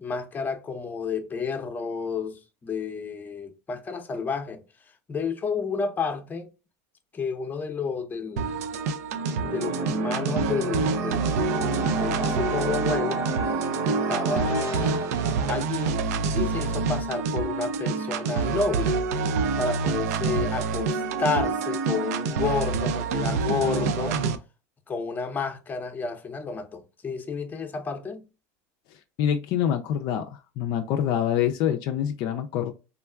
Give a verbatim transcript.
máscara como de perros, de máscara salvaje. De hecho, hubo una parte que uno de los, del, de los hermanos del, del, del Francisco Abuelo estaba allí y se hizo pasar por una persona noble para poderse acostarse con un gordo, porque era gordo, con una máscara y al final lo mató. ¿Sí, sí viste esa parte? Mire que no me acordaba, no me acordaba de eso, de hecho ni siquiera me acuerdo